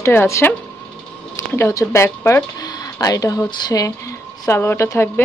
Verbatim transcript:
আছে। এটা হচ্ছে ব্যাক পার্ট আর এটা হচ্ছে সালোয়ারটা থাকবে।